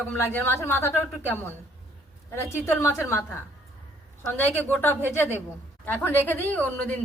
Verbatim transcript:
এরকম লাগছে। মাছের মাথাটাও একটু কেমন, এটা চিতল মাছের মাথা। সঞ্জয়কে গোটা ভেজে দেবো, এখন রেখে দিই, অন্যদিন